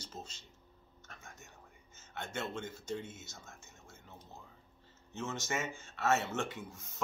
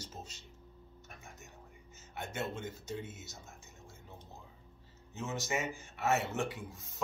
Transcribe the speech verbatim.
It's bullshit. I'm not dealing with it. I dealt with it for thirty years. I'm not dealing with it no more. You understand? I am looking